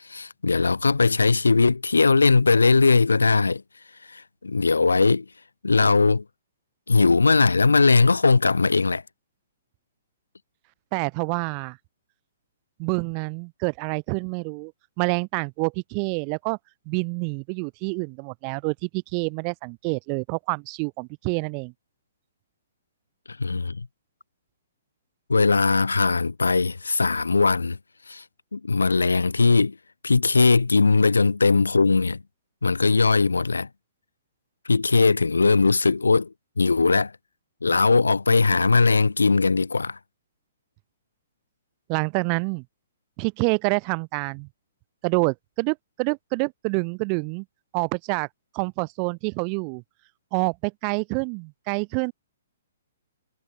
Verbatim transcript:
เดี๋ยวเราก็ไปใช้ชีวิตเที่ยวเล่นไปเรื่อยๆก็ได้เดี๋ยวไว้เราหิวเมื่อไหร่แล้วแมลงก็คงกลับมาเองแหละแต่ทว่าบึงนั้นเกิดอะไรขึ้นไม่รู้แมลงต่างกลัวพี่เคแล้วก็บินหนีไปอยู่ที่อื่นกันหมดแล้วโดยที่พี่เคไม่ได้สังเกตเลยเพราะความชิลของพี่เคนั่นเองอืมเวลาผ่านไปสามวันแมลงที่พี่เคกินไปจนเต็มพุงเนี่ยมันก็ย่อยหมดแล้วพี่เคถึงเริ่มรู้สึกโอ๊ยหิวแล้วเราออกไปหาแมลงกินกันดีกว่าหลังจากนั้นพี่เคก็ได้ทำการกระโดดกระดึบกระดึบกระดึบกระดึงกระดึงออกไปจากคอมฟอร์ z โซนที่เขาอยู่ออกไปไกลขึ้นไกลขึ้น